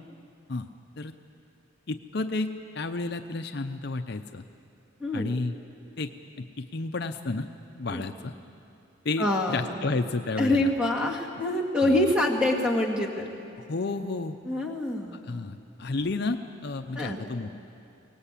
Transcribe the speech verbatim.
हां, तर इतकं ते त्यावेळेला तिला शांत वाटायचं आणि हं. ते किकिंग पण असतं ना बाळाचं, ते जास्त हां. व्हायचं अरे त्यावेळेला. वाह! तोही हां. साथ द्यायचा म्हणजे तर. हो, हो. हां. अ, हल्ली ना अ, म्हणजे आता हां. तो